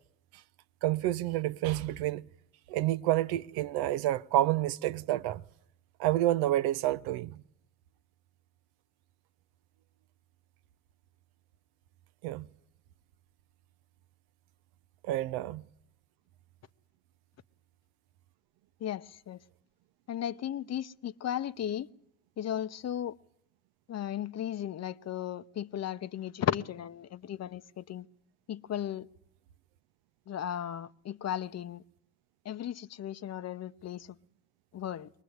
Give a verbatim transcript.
Confusing the difference between inequality in uh, is a common mistakes that uh, everyone nowadays are doing. Yeah, and uh, Yes, yes. And I think this equality is also uh, increasing, like uh, people are getting educated and everyone is getting equal uh, equality in every situation or every place of world.